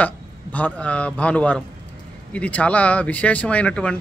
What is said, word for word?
భానువారం ఇది చాలా విశేషమైనటువంటి